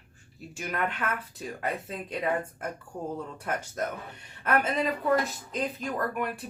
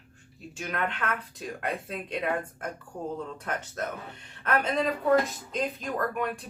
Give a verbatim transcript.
You do not have to. I think it adds a cool little touch, though. Um, and then, of course, if you are going to